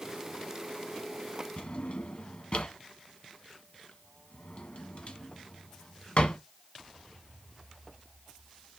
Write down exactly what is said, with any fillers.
(no speech)